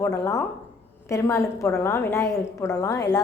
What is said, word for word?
போடலாம், பெருமாளுக்கு போடலாம், விநாயகருக்கு போடலாம், எல்லா